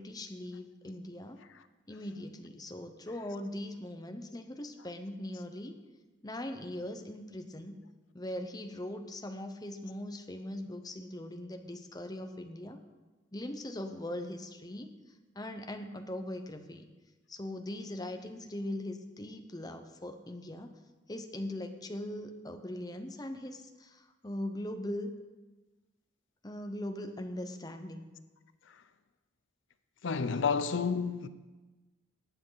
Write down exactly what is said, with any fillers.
British leave India immediately. So, throughout these moments, Nehru spent nearly nine years in prison, where he wrote some of his most famous books, including The Discovery of India, Glimpses of World History, and an autobiography. So, these writings reveal his deep love for India, his intellectual uh, brilliance, and his uh, global uh, global understanding. Fine, and also